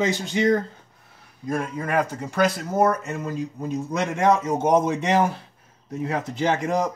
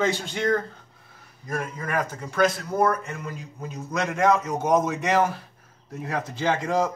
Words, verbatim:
spacers here. You're gonna, you're gonna have to compress it more, and when you when you let it out, it'll go all the way down. Then you have to jack it up.